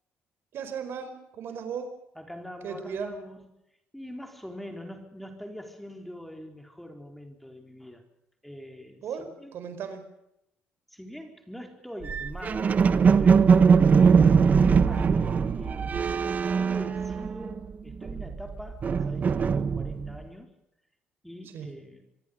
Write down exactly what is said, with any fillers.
¿Qué haces, Hernán? ¿Cómo andás vos? Acá ¿Qué de andamos, tu acá vida? andamos. Y más o menos, no, no estaría siendo el mejor momento de mi vida. Eh, si ¿Por? bien, Comentame. si bien no estoy mal, estoy en la etapa, sabés que tengo cuarenta años y Sí, eh,